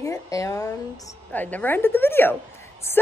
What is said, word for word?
And I never ended the video. So